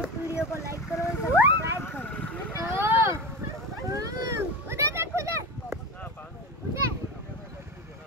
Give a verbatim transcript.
Video को like करो, subscribe करो। उधर तक उधर उधर